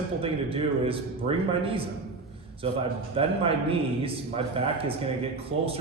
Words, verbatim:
Simple thing to do is bring my knees up. So if I bend my knees, my back is going to get closer